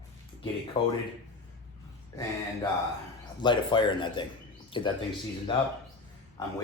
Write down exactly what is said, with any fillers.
get it coated, and uh, light a fire in that thing. Get that thing seasoned up. I'm waiting.